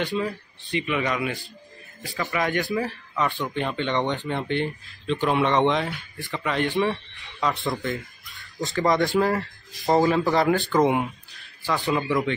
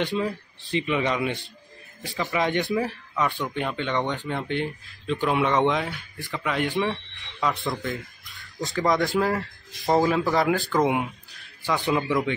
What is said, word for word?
इसमें सीपलर गार्निश, इसका प्राइस इसमें आठ सौ रुपये यहाँ पे लगा हुआ है। इसमें यहाँ पे जो क्रोम लगा हुआ है इसका प्राइस इसमें आठ सौ रुपये। उसके बाद इसमें फॉग लैंप गार्निश क्रोम सात सौ नब्बे रुपये